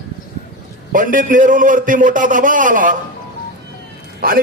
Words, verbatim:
पंडित नेहरूंवरती मोठा दबाव आला आणि